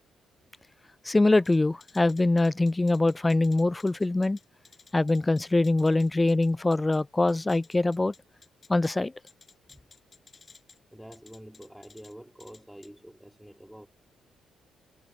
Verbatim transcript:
Similar to you, I've been uh, thinking about finding more fulfillment. I've been considering volunteering for a cause I care about on the side. That's a wonderful idea. What cause are you so passionate about?